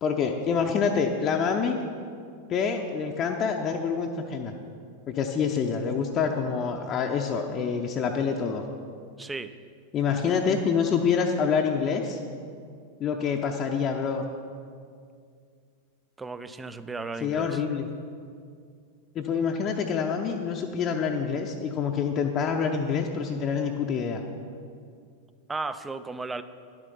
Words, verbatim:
Porque imagínate, la mami que le encanta dar vergüenza ajena. Porque así es ella, le gusta como a eso, eh, que se la pele todo. Sí. Imagínate si no supieras hablar inglés, lo que pasaría, bro. Como que si no supiera hablar Sería inglés. Sería horrible. Tipo, imagínate que la mami no supiera hablar inglés y como que intentara hablar inglés pero sin tener ni puta idea. Ah, flow, como la...